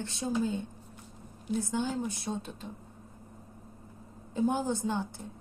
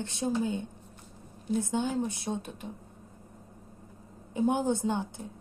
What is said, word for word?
Якщо ми не знаємо, що тут, і мало знати,